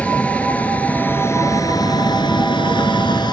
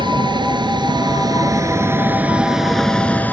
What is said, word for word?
(no speech)